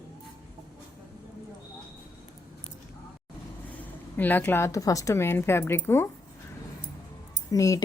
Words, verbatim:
ఇలా cloth first main fabric neat